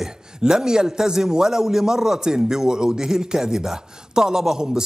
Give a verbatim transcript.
لم يلتزم ولو لمرة بوعوده الكاذبة. طالبهم